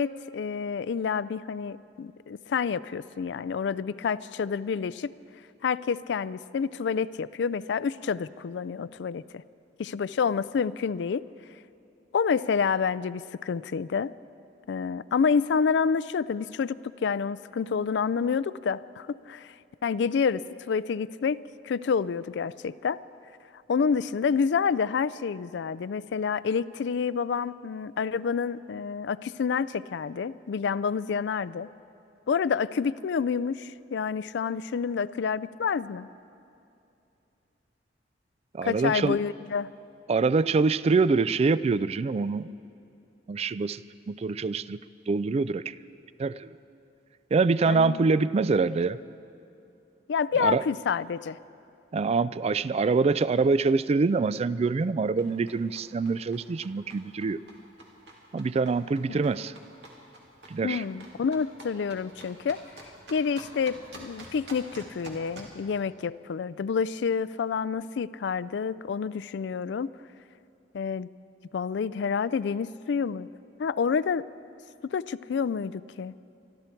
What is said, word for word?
Evet, e, illa bir hani sen yapıyorsun yani. Orada birkaç çadır birleşip herkes kendisine bir tuvalet yapıyor. Mesela üç çadır kullanıyor o tuvaleti. Kişi başı olması mümkün değil. O mesela bence bir sıkıntıydı. Ee, ama insanlar anlaşıyordu. Biz çocuktuk yani onun sıkıntı olduğunu anlamıyorduk da. Yani gece yarısı tuvalete gitmek kötü oluyordu gerçekten. Onun dışında güzeldi, her şey güzeldi. Mesela elektriği babam ım, arabanın e, aküsünden çekerdi. Bir lambamız yanardı. Bu arada akü bitmiyor muymuş? Yani şu an düşündüm de aküler bitmez mi? Kaç Arada ay çal boyunca? arada çalıştırıyordur, hep şey yapıyordur canım onu. Marşı basıp motoru çalıştırıp dolduruyordur akü. Biter tabii. Ya bir tane Ha. ampulle bitmez herhalde ya. Ya bir Ara, ampul sadece. yani ampu, Ay şimdi arabada ça- arabayı çalıştırdığın ama sen görmüyorsun ama arabanın elektronik sistemleri çalıştığı için aküyü bitiriyor. Ama bir tane ampul bitirmez. Hmm, Gider. onu hatırlıyorum çünkü. Geri işte piknik tüpüyle yemek yapılırdı. Bulaşığı falan nasıl yıkardık onu düşünüyorum. Ee, vallahi herhalde deniz suyu mu? Ha, orada su da çıkıyor muydu ki?